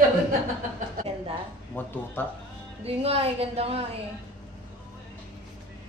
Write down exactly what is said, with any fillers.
Ganda? Matuta. Hindi nga eh, ganda nga eh.